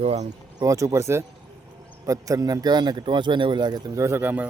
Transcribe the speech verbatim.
જો આમ ટોચ ઉપર છે પથ્થરને એમ કહેવાય ને કે ટોચ હોય ને એવું લાગે. તમે જોઈ શકો આમાં